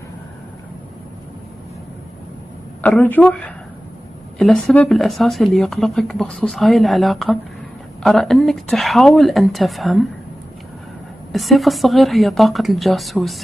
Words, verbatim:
الرجوع إلى السبب الأساسي اللي يقلقك بخصوص هاي العلاقة، أرى أنك تحاول أن تفهم. السيف الصغير هي طاقة الجاسوس.